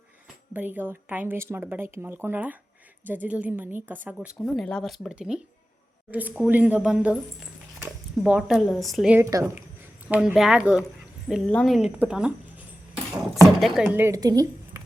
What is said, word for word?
ಬರೀ ಈಗ time waste ಮಾಡಬೇಡ, ಈಕೆ ಮಲ್ಕೊಂಡಾಳ. ಜಲ್ದಿ ಜಲ್ದಿ ಮನೆ ಕಸ ಗುಡಿಸ್ಕೊಂಡು ನೆಲ ಬರ್ಸ್ಬಿಡ್ತೀನಿ. ಸ್ಕೂಲಿಂದ ಬಂದು ಬಾಟಲ್, ಸ್ಲೇಟ್, ಅವ್ನ ಬ್ಯಾಗ್ ಎಲ್ಲನೂ ಇಲ್ಲಿ ಇಟ್ಬಿಟ್ಟಾನ. ಸದ್ಯಕ್ಕೆ ಇಲ್ಲೇ ಇಡ್ತೀನಿ.